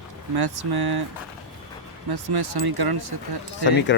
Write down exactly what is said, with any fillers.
maths में maths में समीकरण से था समीकरण